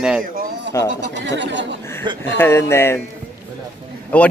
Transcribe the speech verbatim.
Nen. Oh. Nen.